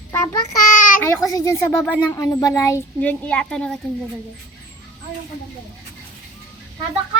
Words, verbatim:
Papakan! Ayoko sa dyan sa baba ng ano balay. Diyan iyata na natin gagawin. Ayoko lang gawin. Papakan!